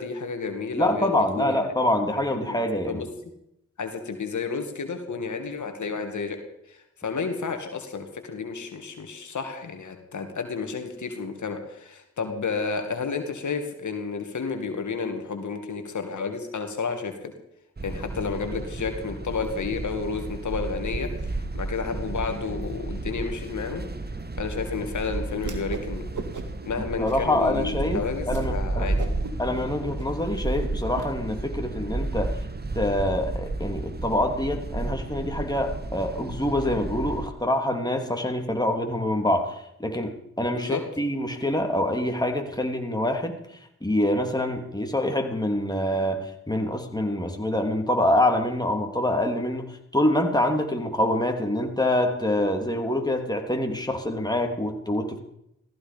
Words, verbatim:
دي حاجة جميلة لا وهي طبعا، لا لا بتخوني. طبعا، دي حاجه ودي حاجه يعني. فبصي، عايزة تبقي زي رز كده، خوني عادي وهتلاقي واحد زيك. فما ينفعش أصلا، الفكرة دي مش مش مش صح يعني، هت- هتقدم مشاكل كتير في المجتمع. طب آه، هل أنت شايف إن الفيلم بيورينا إن الحب ممكن يكسر الحواجز؟ أنا الصراحة شايف كده. يعني حتى لما جاب لك جاك من الطبقة الفقيرة وروز من الطبقة الغنية، مع كده حبوا بعض والدنيا مشيت معاهم. فأنا شايف إن فعلا الفيلم بيوريك إن مهما كان بصراحه انا شايف، انا الحواجز من انا فعادي. أنا من وجهه نظري شايف بصراحه ان فكره ان انت ت... يعني الطبقات ديت، انا هشوف ان دي حاجه آه، اكذوبه زي ما بيقولوا، اخترعها الناس عشان يفرقوا بينهم وبين بعض. لكن انا مش شايف بالظبط. في مشكله او اي حاجه تخلي ان واحد ي... مثلا سواء يحب من آه، من أس... من اسمه إيه ده، من طبقه اعلى منه او من طبقه اقل منه، طول ما انت عندك المقومات ان انت ت... زي ما بيقولوا كده تعتني بالشخص اللي معاك وت... وت...